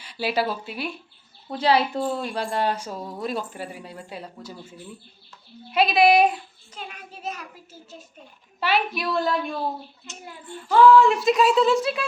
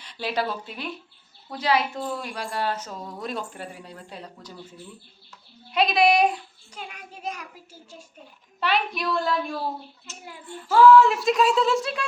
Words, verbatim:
ಲೇಟಾಗಿ ಹೋಗ್ತೀವಿ. ಪೂಜೆ ಆಯಿತು ಇವಾಗ. ಸೊ ಊರಿಗೆ ಹೋಗ್ತಿರೋದ್ರಿಂದ ಇವತ್ತೇ ಎಲ್ಲ ಪೂಜೆ ಮುಗಿಸಿದ್ದೀನಿ. ಹೇಗಿದೆ? ಚೆನ್ನಾಗಿದೆ. Happy teachers day. Thank you. Love you. I love you. ಆ ಲಿಪ್ಸ್ಟಿಕ್ ಆಯಿತು ಲಿಪ್ಸ್ಟಿಕ್